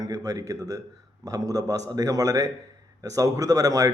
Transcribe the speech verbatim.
ഭരിക്കുന്നത് Mahmoud Abbas. അദ്ദേഹം വളരെ സൗഹൃദപരമായിട്ട്